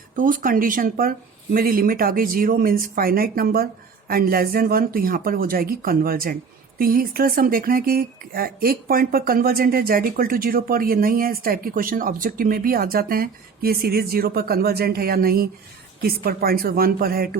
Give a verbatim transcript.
तो उस कंडीशन पर मेरी लिमिट आ गई zero means finite number and less than one, तो यहाँ पर हो जाएगी कन्वर्जेंट। तो इस तरह से हम देख रहे हैं कि एक पॉइंट पर कन्वर्जेंट है, जेड इक्वल टू जीरो पर ये नहीं है। इस टाइप के क्वेश्चन ऑब्जेक्टिव में भी आ जाते हैं कि ये सीरीज जीरो पर कन्वर्जेंट है या नहीं, किस पर पॉइंट्स वन पर है, टू